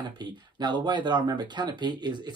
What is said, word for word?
Canopy. Now the way that I remember Canopy is it's